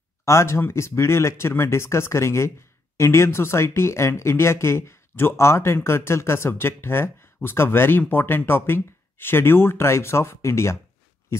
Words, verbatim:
आज हम इस वीडियो लेक्चर में डिस्कस करेंगे इंडियन सोसाइटी एंड इंडिया के जो आर्ट एंड कल्चर का सब्जेक्ट है उसका very important topic scheduled tribes of India.